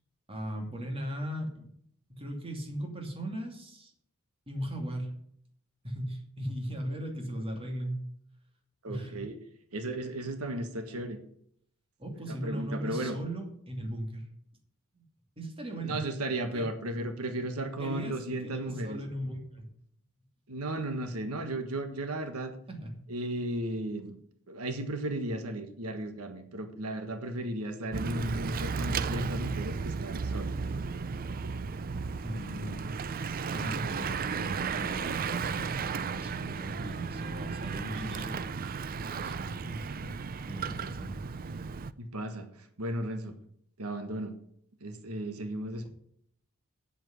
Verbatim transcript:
Ah, ponen a, creo que cinco personas y un jaguar. Y a ver a que se los arreglen. Ok, eso, eso, eso también está chévere, O esa poseer un pregunta, hombre pero bueno, solo en el búnker. Eso estaría no, eso bueno. estaría peor, prefiero, prefiero estar con Eres, doscientas eres solo mujeres. en un búnker. No, no, no sé, no, yo, yo, yo la verdad, eh, ahí sí preferiría salir y arriesgarme, pero la verdad preferiría estar en un búnker con doscientas mujeres que estar solo. Eso pasa, definitivamente. Tienes razón. Y pasa. Bueno, Renzo, te abandono. Es- eh, seguimos después.